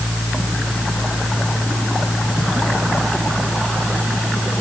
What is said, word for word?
(no speech)